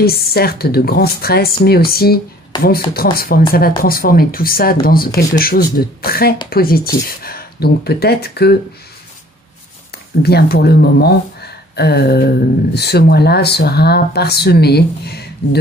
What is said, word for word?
certes de grand stress, mais aussi vont se transformer. Ça va transformer tout ça dans quelque chose de très positif. Donc peut-être que, bien pour le moment, euh, ce mois-là sera parsemé